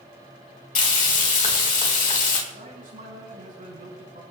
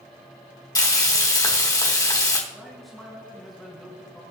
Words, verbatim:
Nein, ich meine, wenn du